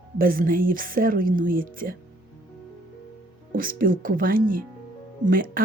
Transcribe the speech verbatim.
без неї все руйнується. У спілкуванні ми